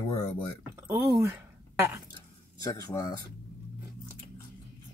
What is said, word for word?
world, but. Ooh. Checkers fries.